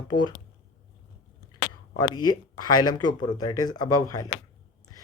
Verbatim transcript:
पोर और ये हाइलम के ऊपर होता है, इट इज़ अबव हाइलम।